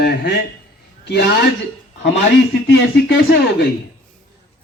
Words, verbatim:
हैं कि आज हमारी स्थिति ऐसी कैसे हो गई है।